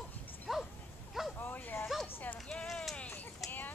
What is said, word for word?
Go! Go! Oh yeah. Go! Yay! And